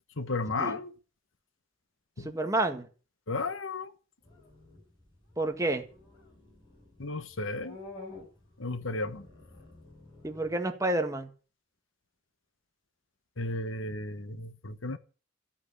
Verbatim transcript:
Superman. Superman. Claro. ¿Por qué? No sé. Me gustaría más. ¿Y por qué no Spider-Man? Eh, ¿por qué no?